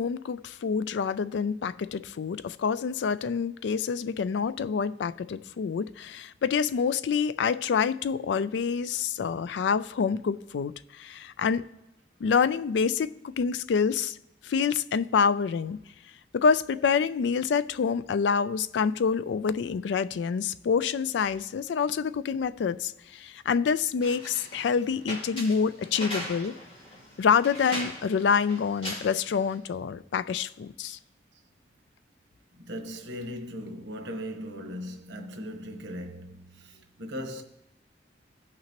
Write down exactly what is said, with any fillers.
home cooked food rather than packeted food. Of course, in certain cases, we cannot avoid packeted food. But yes, mostly I try to always uh, have home cooked food. And learning basic cooking skills feels empowering because preparing meals at home allows control over the ingredients, portion sizes, and also the cooking methods. And this makes healthy eating more achievable rather than relying on restaurant or packaged foods. That's really true. Whatever you told is absolutely correct. Because